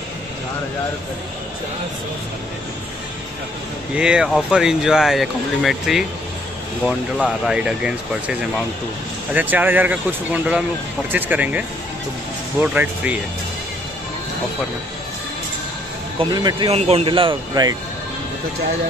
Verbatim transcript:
चार हजार ये ऑफर इंजॉय है complementary gondola ride against purchase amount to. अच्छा चार हजार का कुछ गोंडोला में परचेज करेंगे तो बोट राइड फ्री है ऑफर में, कॉम्प्लीमेंट्री ऑन गोंडोला राइड। तो चार हजार